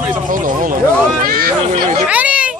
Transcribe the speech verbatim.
Hold on, hold on, hold on. Ready?